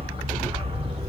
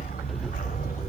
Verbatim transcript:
(no speech)